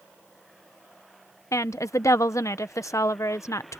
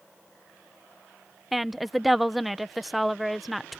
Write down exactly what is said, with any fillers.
And as the devil's in it, if this Oliver is not